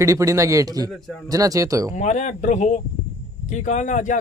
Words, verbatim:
पिड़ी पिड़ी ना गेट की जना चेत हो मारे डर हो कि कहना